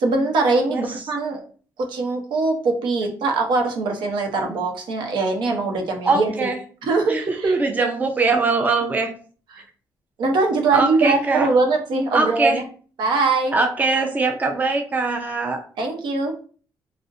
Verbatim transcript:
Sebentar ya, ini Yes. barusan kucingku pupi, Kak, aku harus bersihin litter box-nya. Ya ini emang udah jamnya dia Oke. sih. Udah jam pup ya, malam-malam ya. Nanti lanjut lagi Oke, ya, Kak. seru banget sih Oke. obrolannya. Bye. Oke, siap Kak, bye Kak. Thank you.